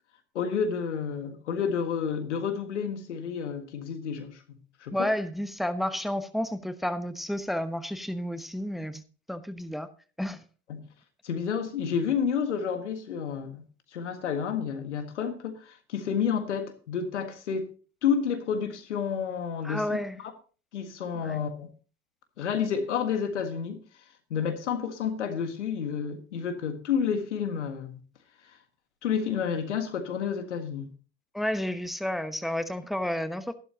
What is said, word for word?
Au lieu de, au lieu de, re- de redoubler une série euh, qui existe déjà, je, je pense. Ouais, ils se disent ça a marché en France, on peut le faire à notre sauce, ça va marcher chez nous aussi, mais c'est un peu bizarre. C'est bizarre aussi. J'ai vu une news aujourd'hui sur, euh, sur Instagram. Il y a, il y a Trump qui s'est mis en tête de taxer toutes les productions de Ah ouais, cinéma qui ouais. sont réalisées hors des États-Unis, de mettre cent pour cent de taxes dessus. Il veut, il veut que tous les films, euh, tous les films américains soient tournés aux États-Unis. Ouais, j'ai vu ça, euh, ça aurait été encore euh, n'importe.